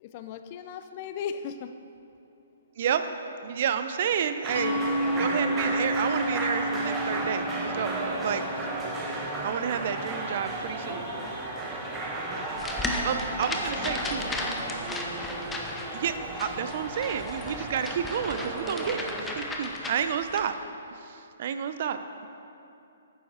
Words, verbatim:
If I'm lucky enough, maybe. Yep. Yeah, I'm saying, hey, go ahead and be an Aries. I want to be an Aries for the next thirty days. Let's go. Like, I want to have that dream job pretty soon. Um, I was gonna say, yeah, that's what I'm saying. We, we just gotta keep going because we're gonna get it. I ain't gonna stop. I ain't gonna stop.